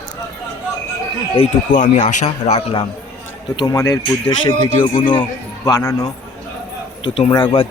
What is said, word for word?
এইটুকু আমি আশা রাখলাম। তো তোমাদের উদ্দেশ্যে ভিডিওগুলো বানানো, তো তোমরা একবার